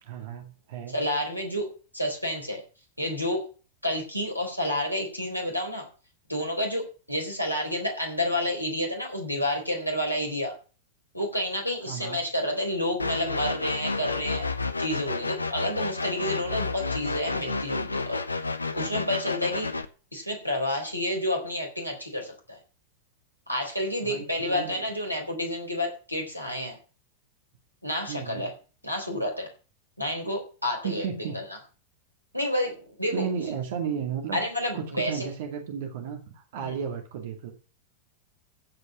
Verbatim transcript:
हाँ हाँ है। सलार में जो सस्पेंस है, या जो कल्कि और सलार का एक चीज मैं बताऊं ना, दोनों का जो, जैसे सलार के अंदर अंदर वाला एरिया था ना, उस दीवार के अंदर वाला एरिया, वो कहीं ना कहीं हाँ इससे हाँ। मैच कर रहा था कि लोग मतलब मर रहे हैं, कर रहे हैं, चीज हो गई। तो अगर तुम उस तरीके से लो ना, बहुत चीजें हैं मिलती जुलती, और उसमें पता चलता है कि इसमें प्रभास ही है जो अपनी एक्टिंग अच्छी कर सकता है। आजकल की देख, वही पहली बात तो है ना, जो नेपोटिज्म की बात, किड्स आए हैं, ना शक्ल हम्म, है, ना सूरत है, ना इनको आती है एक्टिंग हम्म। करना। नहीं भाई, देखो, नहीं नहीं ऐसा नहीं है, मतलब अरे मतलब कुछ कुछ है, वैसे, जैसे अगर तुम देखो ना, आलिया भट्ट को देखो,